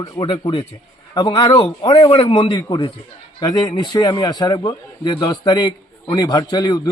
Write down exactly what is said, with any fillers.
ওটা করেছে এবং আরও অনেক অনেক মন্দির করেছে। কাজে নিশ্চয়ই আমি আশা রাখবো যে দশ তারিখ উনি ভার্চুয়ালি